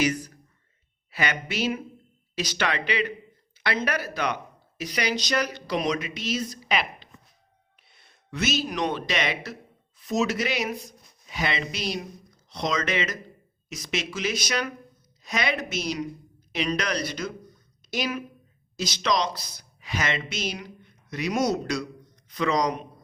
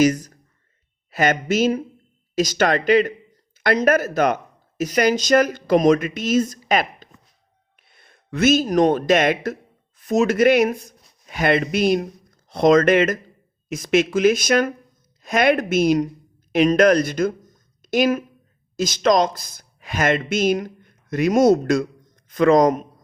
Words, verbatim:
have been started under the Essential Commodities Act. We know that food grains had been hoarded, speculation had been indulged in, stocks had been removed from